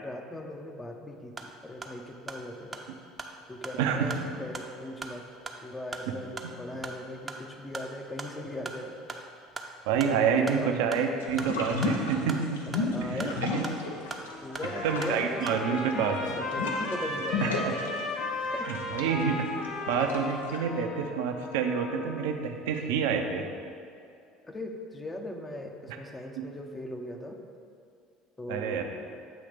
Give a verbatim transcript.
रात में हम लोगों ने बात भी की थी, अरे भाई कितना हुआ था, तो क्या है पूछ मत, पूरा ऐसा कुछ पढ़ा है हमें कि कुछ भी आ जाए, कहीं से भी आ जाए भाई, आया ही नहीं कुछ, आया ही तो बात आया सब साइड मालूम से बात बात के लिए तैंतीस मार्क्स चाहिए होते थे, मेरे तैंतीस ही आए थे। अरे तुझे याद है मैं इसमें साइंस में जो फेल हो गया था, तो अरे यार